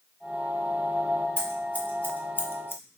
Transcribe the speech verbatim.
(no speech)